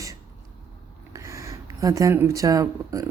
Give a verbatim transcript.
Zaten bıçağı